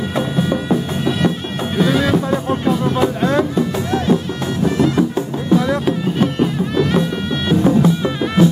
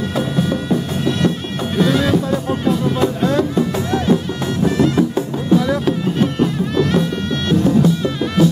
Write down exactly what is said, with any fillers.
(no speech)